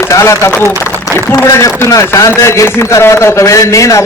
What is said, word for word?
చాలా తప్పు. ఇప్పుడు కూడా చెప్తున్నా, శాంత గెలిచిన తర్వాత ఒకవేళ నేను